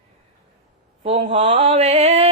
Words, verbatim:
凤凰尾。